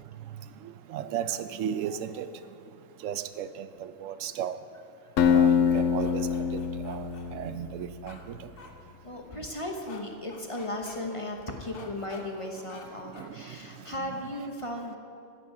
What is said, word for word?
Uh, that's a key, isn't it? Just getting the words down. Uh, you can always edit uh, and refine it. Well, precisely. It's a lesson I have to keep reminding myself of. Have you found